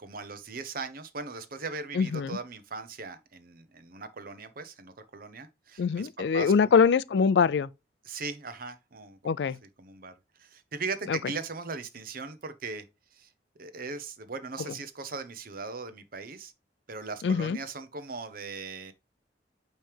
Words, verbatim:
como a los diez años, bueno, después de haber vivido Ujú. toda mi infancia en en una colonia, pues, en otra colonia, mis Ujú, eh, papás ¿una como colonia es como un barrio? Sí, ajá, como como Okey. sí, como un barrio. Y fíjate que aquí le Okey. hacemos la distinción porque e es, bueno, no sé si ¿Cómo? es cosa de mi ciudad o de mi país, pero las Ujú. colonias son como de